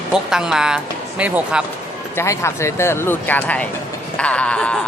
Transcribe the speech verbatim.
พกตังมาไม่ได้พกครับจะให้ทำเซเลเตอร์รูดการให้